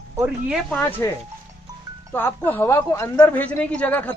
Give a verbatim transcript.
और ये पांच है, तो आपको हवा को अंदर भेजने की जगह खत्म